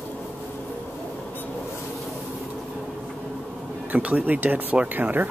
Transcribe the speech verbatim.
Completely dead floor counter.